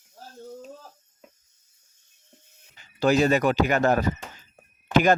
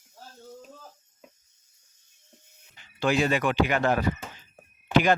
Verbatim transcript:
তো এই যে দেখো ঠিকাদার ঠিকাদার